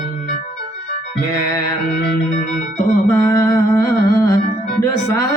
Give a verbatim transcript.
แม่นต่อมาเด้อสา